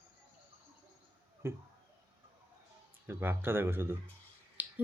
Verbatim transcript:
ভাবটা দেখো শুধু।